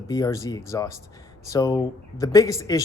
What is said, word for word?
B R Z exhaust. So the biggest issue